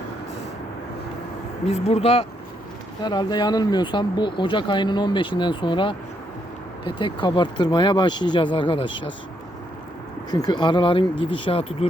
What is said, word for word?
Biz burada herhalde yanılmıyorsam bu Ocak ayının on beşinden sonra petek kabarttırmaya başlayacağız arkadaşlar. Çünkü arıların gidişatı, durum